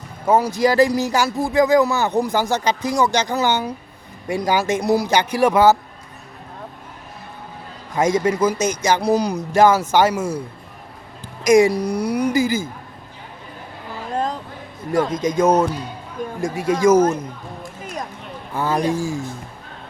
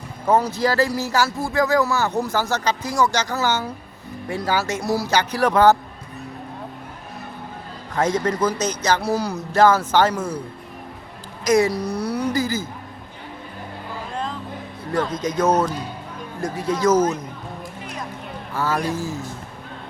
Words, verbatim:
กองเชียร์ได้มีการพูดเว่วๆมาคมสันสกัดทิ้งออกจากข้างหลังเป็นการเตะมุมจากคิลเลอร์พาร์ทใครจะเป็นคนเตะจากมุมด้านซ้ายมือเอ็นดีดีเลือกที่จะโยนเลือกที่จะโยนอาลี